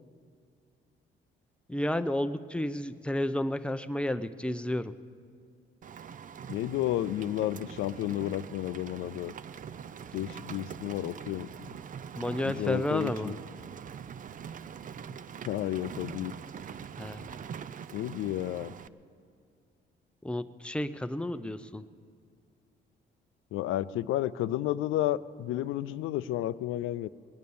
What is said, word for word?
Yani oldukça iz televizyonda karşıma geldikçe izliyorum. Neydi o yıllardır şampiyonluğu bırakmayan adamın adı? Değişik bir ismi var, okuyorum. Manuel Ferrara mı? Hayır, o değil. He. Neydi ya? Unut şey kadını mı diyorsun? Yo, erkek var ya, kadının adı da dilimin ucunda da şu an aklıma gelmedi.